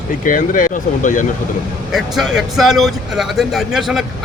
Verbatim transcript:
ഈ കേന്ദ്ര ഏകോപനം ഉണ്ടോ ഈ അന്വേഷണത്തിൽ? എക്സാലോജി അല്ല, അതിന്റെ അന്വേഷണ